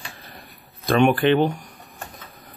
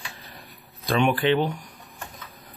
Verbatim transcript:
thermal cable.